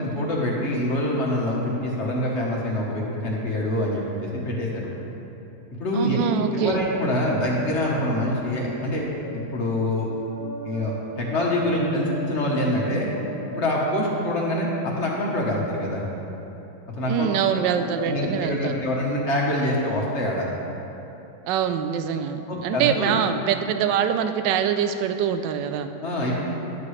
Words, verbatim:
Photo పెట్టి, ఈరోజు మనల్ని నవ్వుపిచ్చి సడెన్‌గా ఫేమస్ అయిన ఒక వ్యక్తి చనిపోయాడు అని చెప్పేసి పెట్టేసారు. ఇప్పుడు ఎ ఆహా! ఓకే. ఎవరైనా కూడా దగ్గర అనుకున్న మనిషి అంటే ఇప్పుడు ఈ టెక్నాలజీ గురించి తెలిసి తెలిసిన వాళ్ళేందంటే, ఇప్పుడు ఆ పోస్ట్ చూడంగానే అతని అకౌంట్‌లోకెళ్తారు గదా! అతని హ్మ్. అకౌంట్‌లో అవును. వెళ్తారు. వెంటనే చనిపోయాడు వెళ్తారు. అని ఎవరైనా ట్యాగులు చేస్తే వస్తాయి ఆడ. అవును. నిజంగానే. సో, అంటే ఆ! పెద్దోళ్ళు పెద్ద పెద్ద వాళ్ళు మనకి ట్యాగులు చేసి పెడుతూ ఉంటారు గదా! ఆ! ఇప్